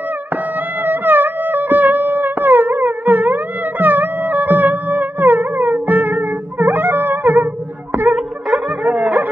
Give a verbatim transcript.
(no speech)